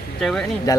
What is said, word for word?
cewek nih jalan